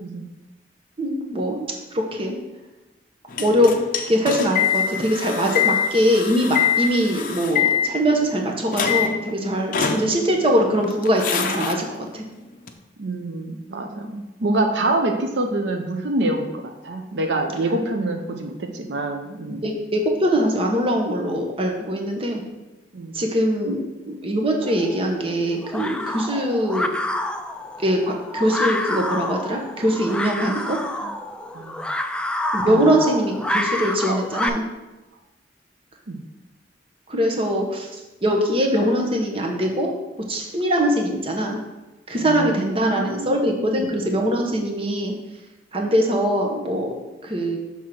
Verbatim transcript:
뭐 그렇게 어렵게 살진 않을 것 같아. 되게 잘 맞, 맞게 이미 막 이미 뭐 살면서 잘 맞춰가서 되게 잘. 근데 실질적으로 그런 부부가 있으면 잘 맞을 것 같아. 음 맞아. 뭔가 다음 에피소드는 무슨 내용인 것 같아? 내가 예고편은 보지 못했지만. 음. 예, 예고편은 아직 안 올라온 걸로 알고 있는데 음. 지금 이번 주에 얘기한 게 그 교수의 교수 그거 뭐라고 하더라? 교수 임명하는 거? 명훈 선생님이 교수를 지원했잖아. 그래서 여기에 명훈 선생님이 안 되고 뭐 추미란 선생님 있잖아. 그 사람이 된다라는 썰도 있거든. 그래서 명훈 선생님이 안 돼서 뭐 그